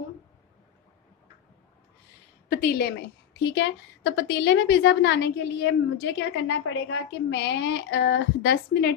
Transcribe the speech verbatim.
पतीले में, ठीक है। तो पतीले में पिज़्ज़ा बनाने के लिए मुझे क्या करना पड़ेगा कि मैं दस मिनट